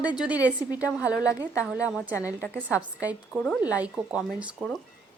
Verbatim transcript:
তোমাদের যদি রেসিপিটা ভালো লাগে তাহলে আমার চ্যানেলটাকে সাবস্ক্রাইব করো, লাইক ও কমেন্টস করো।